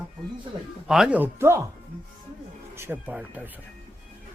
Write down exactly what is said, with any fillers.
보증서가 있다. 아니 없다. 제발 딸 사람.